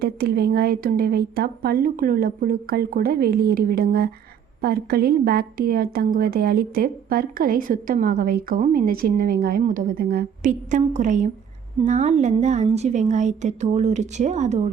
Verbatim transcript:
இடத்தில் வெங்காயத்துண்டை வைத்தால் பல்லுக்குள் உள்ள புழுக்கள் கூட வெளியேறிவிடுங்க. பற்களில் பாக்டீரியா தங்குவதை அழித்து பற்களை சுத்தமாக வைக்கவும் இந்த சின்ன வெங்காயம் உதவுதுங்க. பித்தம் குறையும். நாலுலேருந்து அஞ்சு வெங்காயத்தை தோல் உரித்து அதோட